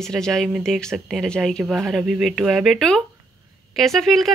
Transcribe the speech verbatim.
इस रजाई में देख सकते हैं, रजाई के बाहर अभी बेटू है। बेटू कैसा फील कर